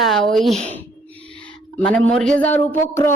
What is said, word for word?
ওই মানে মরে যাওয়ার উপক্রম